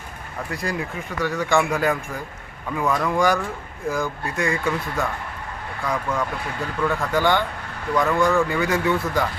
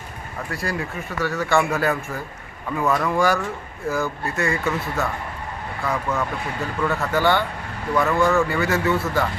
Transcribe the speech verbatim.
अतिशय निकृष्ट दर्जाचं काम झालं आहे आमचं. आम्ही वारंवार इथे हे करूनसुद्धा का आपल्या जलपुरवठा खात्याला वारंवार निवेदन देऊनसुद्धा